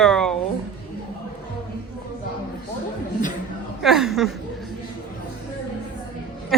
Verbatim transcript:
Girl.